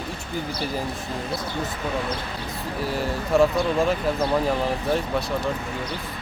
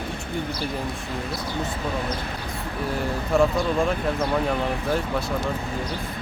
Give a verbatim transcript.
üç bir biteceğini düşünüyoruz. Bursaspor alır. E, taraftar olarak her zaman yanlarınızdayız. Başarılar diliyoruz.